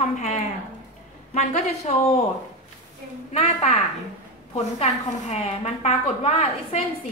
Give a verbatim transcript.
compare มันก็จะโชว์หน้าต่างผลการ compare มันปรากฏว่าไอ้เส้นสี